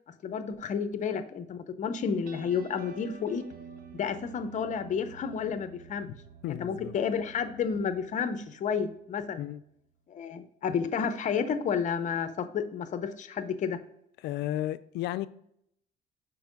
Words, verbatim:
أصل برضه خلّي بالك أنت ما تضمنش إن اللي هيبقى مدير فوقيك ده أساسًا طالع بيفهم والّا ما بيفهمش، يعني أنت ممكن بالضبط. تقابل حد ما بيفهمش شوية مثلًا، إمم. آآ قابلتها في حياتك والّا ما صاد ما صادفتش حد كده؟ آآ يعني